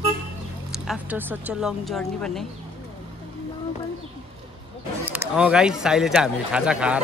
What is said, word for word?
after such a long journey भने। Oh guys, अहिले चाहिँ हामी खाजा खाएर